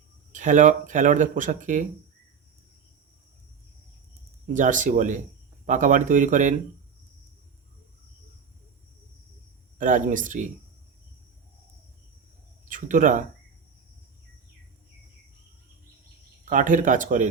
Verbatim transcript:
খেলা খেলোয়াড়দের পোশাককে জার্সি বলে। পাকা বাড়ি তৈরি করেন রাজমিস্ত্রি। ছুতোরা কাঠের কাজ করেন।